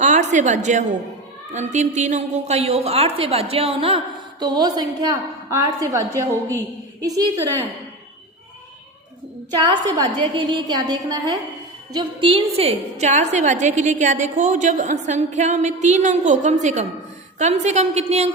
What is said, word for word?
आठ से भाज्य हो, अंतिम तीन अंकों का योग आठ से भाज्य हो ना, तो वो संख्या आठ से भाज्य होगी। इसी तरह चार से भाज्य के लिए क्या देखना है, जब तीन से चार से भाज्य के लिए क्या देखो, जब संख्या में तीन अंक हो कम से कम, कम से कम कितने अंक